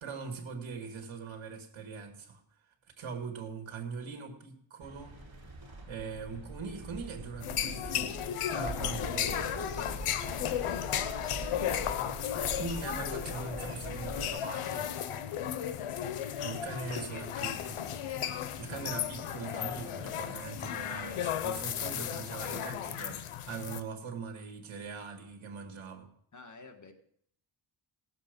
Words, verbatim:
però non si può dire che sia stata una vera esperienza, perché ho avuto un cagnolino piccolo, e un coniglio, il coniglio è durato un il cane era piccolo, avevano la forma dei cereali che mangiavo. Ah, e vabbè.